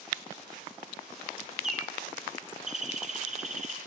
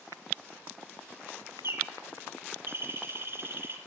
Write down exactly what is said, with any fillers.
(no speech)